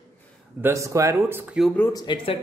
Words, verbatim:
The square roots, cube roots, et cetera